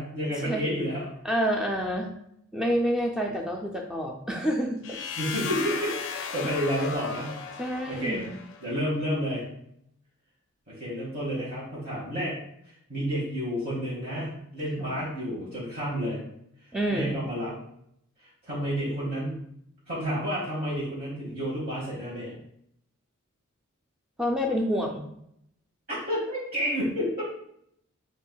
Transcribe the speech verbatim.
ยังไงใชมันเก็ตอยู่แล้วอาๆไม่ไม่แน่ใจแต่ก็คือจะตอบก็ไม่รู้แล้วตอบนะใช่โอเคเดี๋ยวเริ่มเริ่มเลยโอเคเริ่มต้นเลยนะครับคำถามแรกมีเด็กอยู่คนหนึ่งนะเล่นบาสอยู่จนค่ำเลยแม่ก็มารับทำไมเด็กคนนั้นคำถามว่าทำไมเด็กคนนั้นถึงโยนลูกบาสใส่หน้าแม่เพราะแม่เป็นห่วงเก่ง